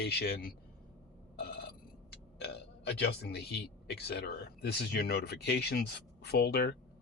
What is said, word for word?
um, uh, adjusting the heat, et cetera. This is your notifications folder.